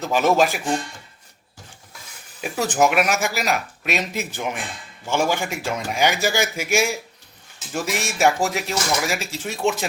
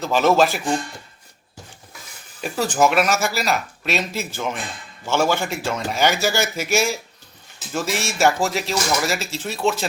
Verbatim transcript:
তো ভালোবাসে খুব, একটু ঝগড়া না থাকলে না প্রেম ঠিক জমে না, ভালোবাসা ঠিক জমে না। এক জায়গায় থেকে যদি দেখো যে কেউ ঝগড়াঝাটি কিছুই করছে